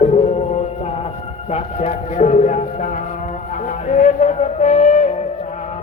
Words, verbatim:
สัจจะ